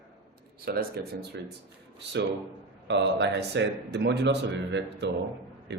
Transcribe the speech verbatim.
So let's get into it. So uh, like I said, the modulus of a vector, a